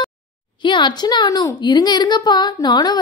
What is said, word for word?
ஏ அர்ச்சனா அனு, இருங்க இருங்கப்பா, நானும்